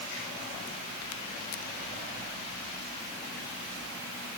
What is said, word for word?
(no speech)